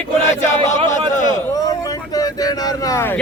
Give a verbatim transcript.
कोणाच्या बापाचं कोण म्हणतोय देणार नाही.